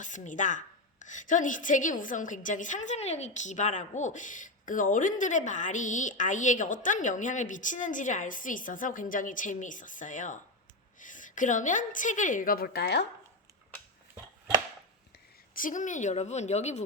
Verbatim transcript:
습니다. 전 이 책이 우선 굉장히 상상력이 기발하고 그 어른들의 말이 아이에게 어떤 영향을 미치는지를 알 수 있어서 굉장히 재미있었어요. 그러면 책을 읽어볼까요? 지금 여러분 여기